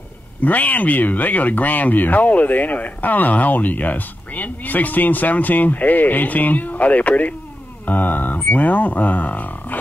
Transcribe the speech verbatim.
Grandview. They go to Grandview. How old are they anyway? I don't know. How old are you guys? Grandview? sixteen, seventeen, hey. eighteen. Are they pretty? Uh, well, uh...